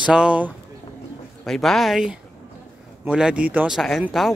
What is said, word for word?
So, bye-bye. Mula dito sa N Tower.